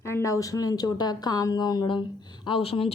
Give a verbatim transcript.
and అవసరం లేని చోట కామ్గా ఉండడం, అవసరమైన